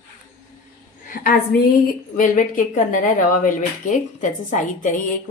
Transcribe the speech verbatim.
आज मी velvet cake करणार आहे, रवा वेलवेट केक. त्याचं साहित्य आहे एक